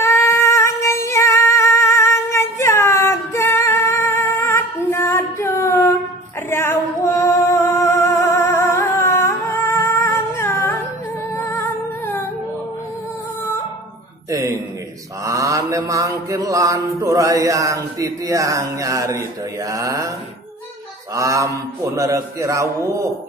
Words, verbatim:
Ingisane mangkin lantura yang titiang nyari daya sampun reki rawuh